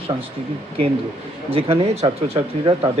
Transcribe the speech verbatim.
সাংস্কৃতিক কেন্দ্র, যেখানে ছাত্রছাত্রীরা তাদের